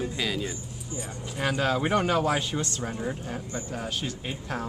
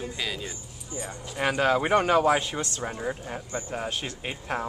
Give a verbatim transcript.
companion. Yeah, and uh, we don't know why she was surrendered, but uh, she's eight pounds.